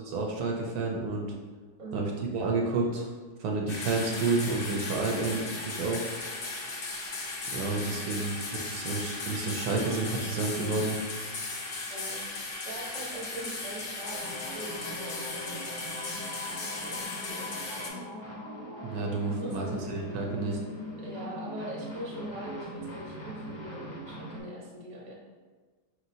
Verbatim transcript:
ist auch Schalke-Fan und dann habe ich die mal angeguckt, fand die Fans cool und den Verein eigentlich auch. Ja, deswegen bin ich so Schalke-Sympathisant geworden. Ja, du magst tatsächlich Schalke nicht. Ja, aber ich bin schon lange nicht mehr so richtig gut für Schalke in der ersten Liga wäre.